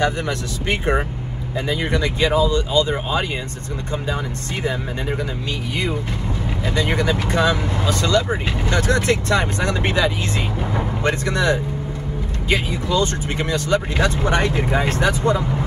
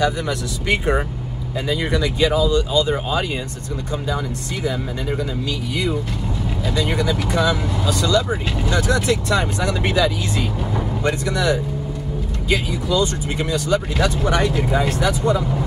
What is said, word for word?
have them as a speaker, and then you're gonna get all the, all their audience that's gonna come down and see them, and then they're gonna meet you, and then you're gonna become a celebrity. You know, it's gonna take time. It's not gonna be that easy, but it's gonna get you closer to becoming a celebrity. That's what I did, guys. That's what I'm